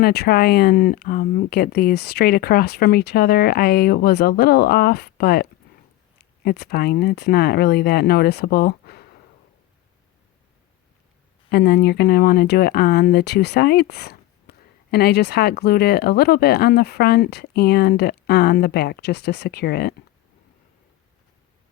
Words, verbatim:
I'm going to try and um, get these straight across from each other. I was a little off, but it's fine. It's not really that noticeable. And then you're going to want to do it on the two sides. And I just hot glued it a little bit on the front and on the back just to secure it.